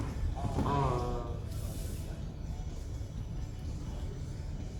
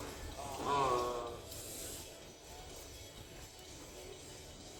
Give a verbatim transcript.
아.